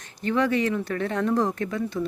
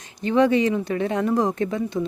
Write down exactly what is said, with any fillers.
ಇವಾಗ ಏನು ಅಂತ ಹೇಳಿದ್ರೆ ಅನುಭವಕ್ಕೆ ಬಂತು.